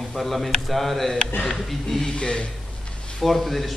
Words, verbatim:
Un parlamentare del P D che, forte delle sue